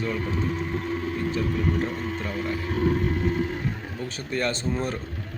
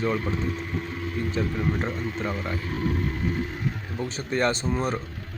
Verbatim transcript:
जवळ पडते, तीन चार किलोमीटर अंतरावर आहे. बघू शकता यासमोर